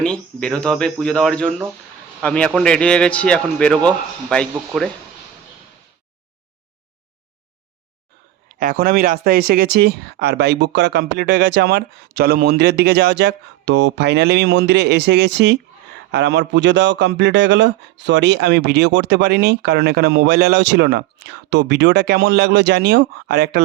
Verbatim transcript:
বেরোতে হবে পুজো দেওয়ার জন্য। আমি এখন রেডি হয়ে গেছি, এখন বেরোবো বাইক বুক করে। এখন আমি রাস্তায় এসে গেছি আর বাইক বুক করা কমপ্লিট হয়ে গেছে আমার। চলো মন্দিরের দিকে যাওয়া যাক। তো ফাইনালি আমি মন্দিরে এসে গেছি আর আমার পুজো দেওয়া কমপ্লিট হয়ে গেল। সরি আমি ভিডিও করতে পারিনি কারণ এখানে মোবাইল অ্যালাউ ছিল না। তো ভিডিওটা কেমন লাগলো জানিও আর একটা